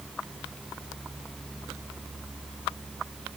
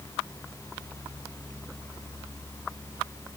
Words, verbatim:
(no speech)